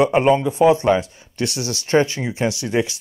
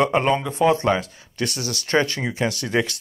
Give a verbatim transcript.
along the fault lines. This is a stretching. You can see the